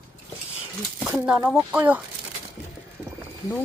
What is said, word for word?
큰 나눠 먹고요.